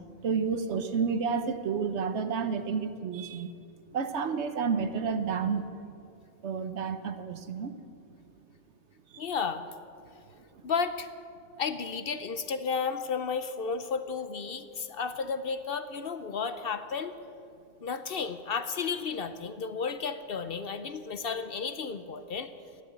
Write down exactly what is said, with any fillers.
to use social media as a tool rather than letting it use me. But some days I'm better at than uh, than others, you know. Yeah, but I deleted Instagram from my phone for two weeks after the breakup. You know what happened? Nothing, absolutely nothing. The world kept turning. I didn't miss out on anything important.